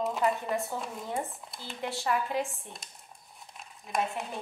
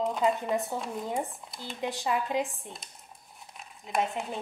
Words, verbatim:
Vou colocar aqui nas forminhas e deixar crescer. Ele vai fermentar.